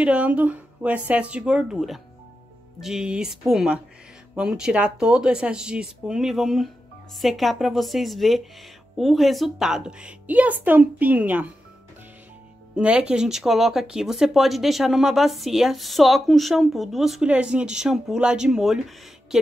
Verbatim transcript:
Tirando o excesso de gordura, de espuma. Vamos tirar todo o excesso de espuma e vamos secar para vocês verem o resultado. E as tampinhas, né, que a gente coloca aqui, você pode deixar numa bacia só com shampoo, duas colherzinhas de shampoo lá de molho, que